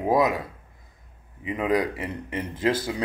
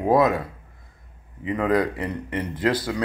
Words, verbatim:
water. You know that in, in just a minute.